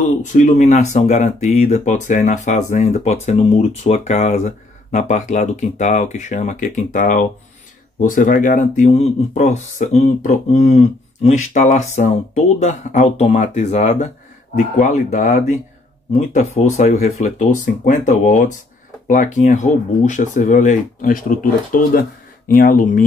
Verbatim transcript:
Sua iluminação garantida, pode ser aí na fazenda, pode ser no muro de sua casa, na parte lá do quintal, que chama aqui é quintal. Você vai garantir um, um, um, um, uma instalação toda automatizada, de qualidade, muita força aí o refletor, cinquenta watts, plaquinha robusta, você vê, olha aí, a estrutura toda em alumínio.